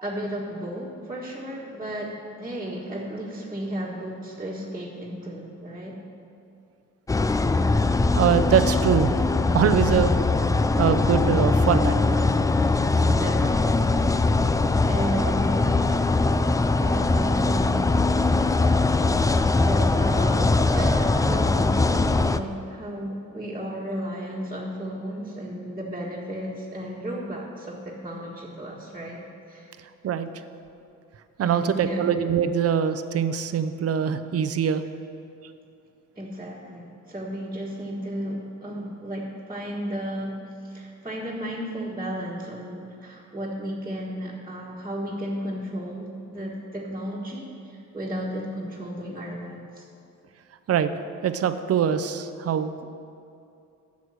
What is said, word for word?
A bit of both, for sure, but hey, at least we have books to escape into, right? Uh, that's true. Always a, a good uh, fun night. Definitely. And let's talk about how we are reliant on phones and the benefits and drawbacks of technology to us, right? Right. And also, Yeah, technology makes uh, things simpler, easier. exactly. So we just need to um like find the find a mindful balance on what we can uh how we can control the technology without it controlling our lives. Right. It's up to us how